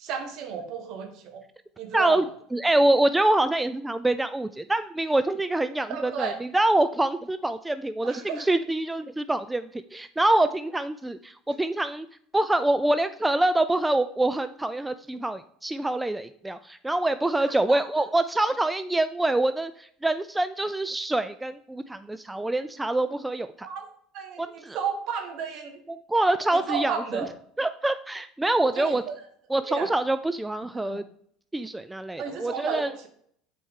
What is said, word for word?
相信我不喝酒，你知道吗？哎、欸，我我觉得我好像也是常被这样误解，但明明我就是一个很养生的人，你知道我狂吃保健品，我的兴趣之一就是吃保健品。然后我平常只，我平常不喝，我我连可乐都不喝，我我很讨厌喝气泡气泡类的饮料，然后我也不喝酒，我也我我超讨厌烟味，我的人生就是水跟无糖的茶，我连茶都不喝有糖。我你超棒的耶！我过得超级养生。没有，我觉得我。我从小就不喜欢喝汽水那类的，我觉得